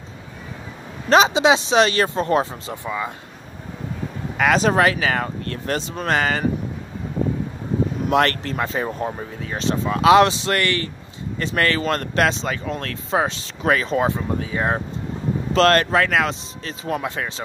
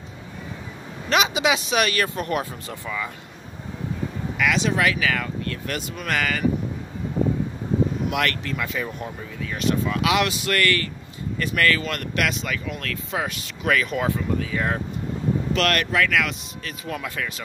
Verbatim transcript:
Not the best uh, year for horror film so far. As of right now, The Invisible Man might be my favorite horror movie of the year so far. Obviously, it's maybe one of the best, like, only first great horror film of the year. But right now, it's, it's one of my favorites so far.